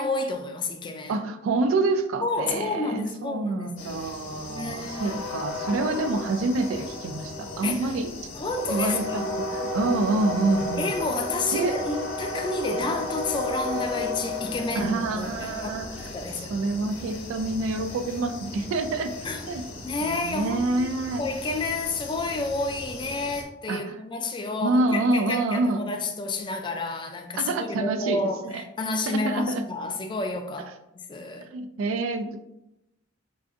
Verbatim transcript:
多いと思います、イケメン。あ、本当ですか？そう、そうなんです、そうなんです。そうなんだ。そっねか。それはでも初めて聞きました。あんまり本当言われたですか？こと。うんうんうんうえ、ん。もう私が行った国でダントツオランダが一イケメンだったですよ。それはきっとみんな喜びますね。ねえ、いや、ほんとイねケメンすごい多いねってえ。いうあ、話うを、キャッキャキャッキャんうんうんうん。友達としながら、なんかすごい旅楽しいです行ね。楽しめました。すごい良かったです。えー